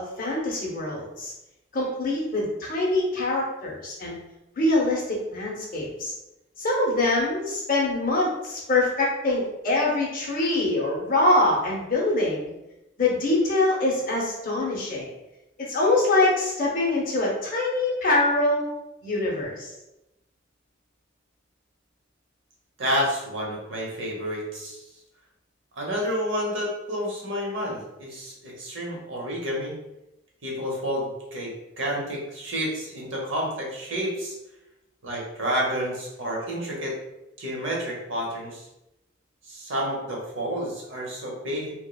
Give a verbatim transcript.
of fantasy worlds, complete with tiny characters and realistic landscapes. Some of them spend months perfecting every tree or rock and building. The detail is astonishing. It's almost like stepping into a tiny parallel universe. That's one of my favorites. Another one that blows my mind is extreme origami. People fold gigantic sheets into complex shapes like dragons or intricate geometric patterns. Some of the folds are so big